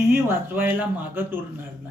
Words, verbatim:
वाचवायला मागत उरणार नाही.